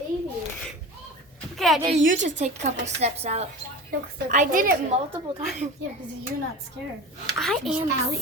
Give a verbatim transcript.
Baby. Okay, then you just take a couple steps out. No, I did it multiple times. Yeah, because you're not scared. I am.